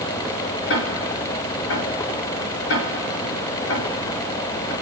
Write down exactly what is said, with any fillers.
(no speech)